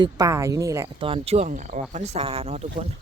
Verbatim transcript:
ตึกป่าอยู่นี่แหละตอนช่วงออกพรรษาเนาะทุกคน